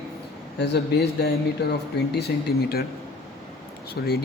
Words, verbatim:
has a base diameter of twenty centimeter. So radius